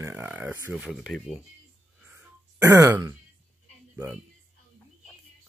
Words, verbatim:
I feel for the people. But